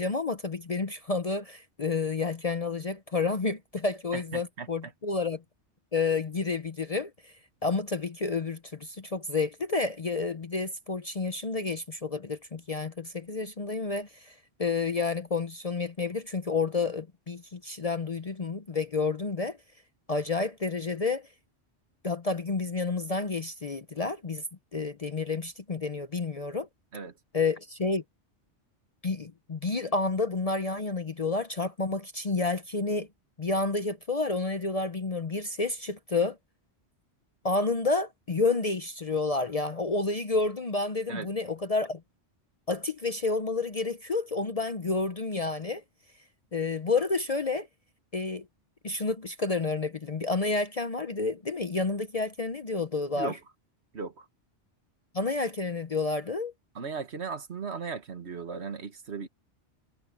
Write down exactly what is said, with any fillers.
Ama tabii ki benim şu anda, eee, yelkenli alacak param yok. Belki o yüzden sportif olarak, eee, girebilirim ama tabii ki öbür türlüsü çok zevkli de. Ya, bir de spor için yaşım da geçmiş olabilir çünkü, yani, kırk sekiz yaşındayım ve, eee, yani, kondisyonum yetmeyebilir. Çünkü orada, ııı, bir iki kişiden duyduydum ve gördüm de acayip derecede hatta bir gün bizim yanımızdan geçtiydiler. Biz, eee, demirlemiştik mi deniyor bilmiyorum. Evet. Eee, şey, bi bir anda bunlar yan yana gidiyorlar. Çarpmamak için yelkeni bir anda yapıyorlar. Ona ne diyorlar bilmiyorum. Bir ses çıktı. Anında yön değiştiriyorlar. Yani, o olayı gördüm. Ben dedim, Evet. "Bu ne?" O kadar a atik ve şey olmaları gerekiyor ki onu ben gördüm, yani. Eee, bu arada şöyle, eee, şunu şu kadarını öğrenebildim. Bir ana yelken var, bir de değil mi? Yanındaki yelkene ne diyordular? Lok, lok. Ana yelkene ne diyorlardı? Ana yelkene aslında ana yelken diyorlar. Hani, ekstra bir